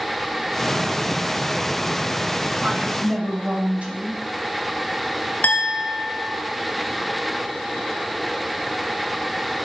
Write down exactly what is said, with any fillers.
Never wronged you.